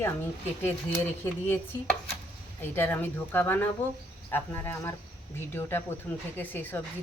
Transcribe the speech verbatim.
আমি কেটে ধুয়ে রেখে দিয়েছি। এইটার আমি ধোকা বানাবো। আপনারা আমার ভিডিওটা প্রথম থেকে শেষ অবধি